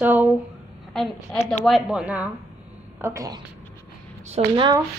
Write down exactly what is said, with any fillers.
So I'm at the whiteboard now. Okay. So now